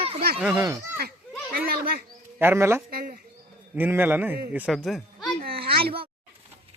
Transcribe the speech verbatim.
ಯಾರ ಮೇಲ? ನಿನ್ ಮೇಲನ ಈ ಸಜ್ಜ?